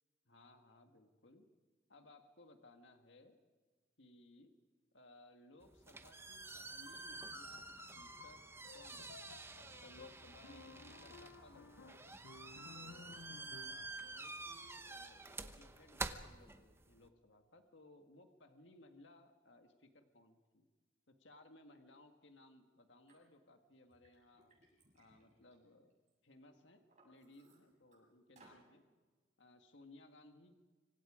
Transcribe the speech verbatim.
हाँ हाँ बिल्कुल। अब आपको बताना है कि अ, लोकसभा की पहली महिला स्पीकर कौन थी। मतलब लोकसभा में जिनकी चर्चा कब होती है, तो इसमें बताना आपको है कि अ, जो हेड ऑफ टेबल जो होती है लोकसभा का, तो वो पहली महिला अ, स्पीकर कौन थी। तो चार मैं महिलाओं के नाम बताऊंगा जो काफी हमारे यहाँ अ, मतलब फेमस हैं, लेडीज हैं, तो उनके नाम हैं अ, सोनिया गांधी,